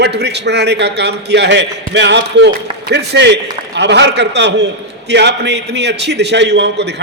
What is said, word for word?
वटवृक्ष बनाने का काम किया है। मैं आपको फिर से आभार करता हूं कि आपने इतनी अच्छी दिशा युवाओं को दिखाई।